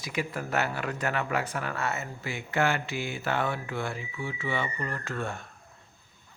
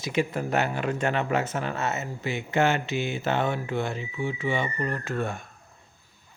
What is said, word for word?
Sedikit tentang rencana pelaksanaan A N B K di tahun dua ribu dua puluh dua.